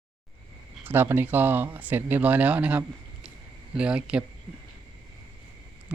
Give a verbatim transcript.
ครับอันนี้ก็เสร็จเรียบร้อยแล้วนะครับเหลือเก็บ